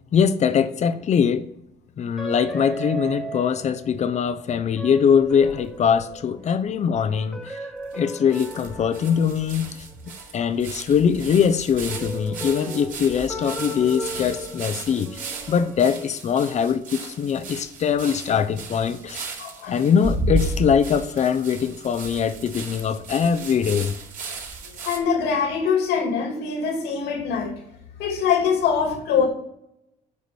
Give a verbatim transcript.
Yes, that exactly it. Mm, like my three minute pause has become a familiar doorway I pass through every morning. It's really comforting to me and it's really reassuring to me, even if the rest of the days gets messy. But that small habit gives me a stable starting point, and you know, it's like a friend waiting for me at the beginning of every day. And the gratitude sandal feel the same at night. It's like a soft cloth